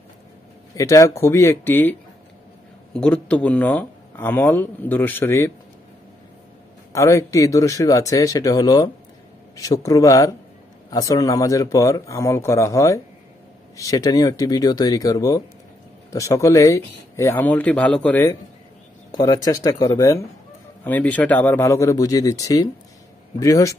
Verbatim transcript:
এটা খুবই একটি গুরুত্বপূর্ণ আমল দুরূদ শরীফ। আরো একটি দুরূদ শরীফ আছে, সেটা হলো শুক্রবার আসর নামাজের পর আমল করা হয়, সেটা নিয়ে একটি ভিডিও তৈরি করব। তো সকলেই এই আমলটি ভালো করে করার চেষ্টা করবেন। আমি বিষয়টা আবার ভালো করে বুঝিয়ে দিচ্ছি। বৃহস্পতি